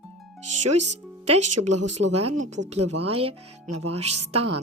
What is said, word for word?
щось, те, що благословенно повпливає на ваш стан.